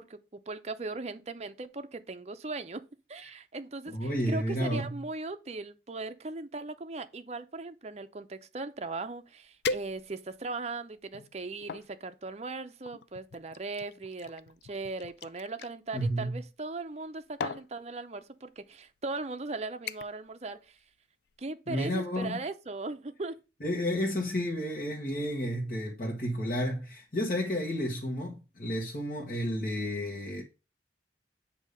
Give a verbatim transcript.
porque ocupo el café urgentemente porque tengo sueño. Entonces, Oye, creo que sería mira, muy útil poder calentar la comida. Igual, por ejemplo, en el contexto del trabajo, eh, si estás trabajando y tienes que ir y sacar tu almuerzo, pues de la refri, de la lonchera y ponerlo a calentar y tal ujú, vez todo el mundo está calentando el almuerzo porque todo el mundo sale a la misma hora a almorzar. Qué pereza mira esperar vos. eso. Eh, eh, Eso sí eh, es bien este, particular. Yo sabés que ahí le sumo, le sumo el de